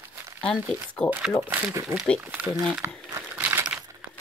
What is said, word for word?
and it's got lots of little bits in it.